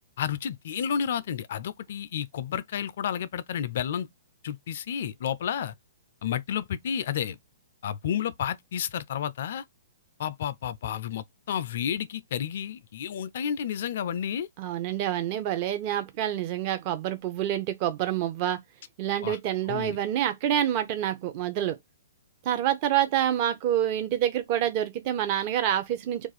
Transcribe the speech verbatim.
ఆ రుచి దేనిలోని రాదండి. అదొకటి ఈ కొబ్బరికాయలు కూడా అలాగే పెడతారండి. బెల్లం చుట్టేసి లోపల మట్టిలో పెట్టి అదే ఆ భూమిలో పాతి తీస్తారు తర్వాత. అబ్బబ్బబ్బా! అవి మొత్తం ఆ వేడికి కరిగి ఏముంటాయండి నిజంగా అవన్నీ. అవునండి. అవన్నీ భలే జ్ఞాపకాలు నిజంగా. కొబ్బరి పువ్వులేంటి, కొబ్బరి మువ్వ అబ్బా! ఇలాంటివి తినడం అవునండి. ఇవన్నీ అక్కడే అనమాట నాకు మొదలు. తర్వాత తర్వాత మాకు ఇంటి దగ్గర కూడా దొరికితే మా నాన్నగారు ఆఫీస్ నుంచి